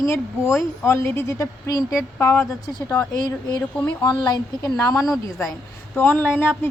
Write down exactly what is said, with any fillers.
এর বই অলরেডি যেটা প্রিন্টেড পাওয়া যাচ্ছে সেটা এই এইরকমই অনলাইন থেকে নামানো ডিজাইন। তো অনলাইনে আপনি